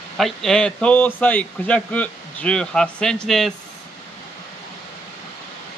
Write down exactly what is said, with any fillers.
はい、えー、搭載クジャクじゅうはちセンチです。